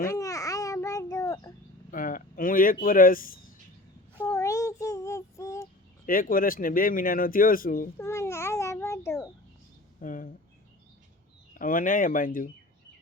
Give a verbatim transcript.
હું એક વર્ષ એક વર્ષ ને બે મહિનાનો થયો છું. મને અહીંયા બાંધ્યું.